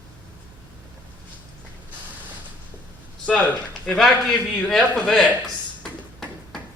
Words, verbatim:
So, if I give you f of x